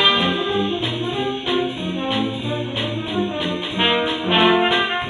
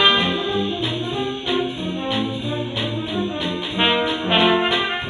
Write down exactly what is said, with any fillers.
(no speech)